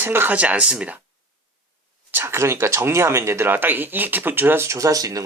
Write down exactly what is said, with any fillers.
생각하지 않습니다. 자, 그러니까 정리하면 얘들아 딱 이렇게 조사할 수 있는